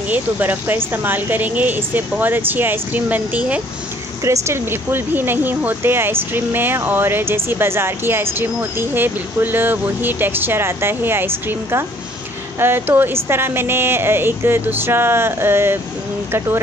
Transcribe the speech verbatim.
तो बर्फ़ का इस्तेमाल करेंगे, इससे बहुत अच्छी आइसक्रीम बनती है। क्रिस्टल बिल्कुल भी नहीं होते आइसक्रीम में, और जैसी बाज़ार की आइसक्रीम होती है बिल्कुल वही टेक्सचर आता है आइसक्रीम का। तो इस तरह मैंने एक दूसरा कटोरा